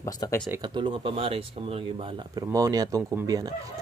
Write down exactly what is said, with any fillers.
Basta kay sa ikatulo nga pamares kamo lang gibahala. Pero mao ni atong kumbya na.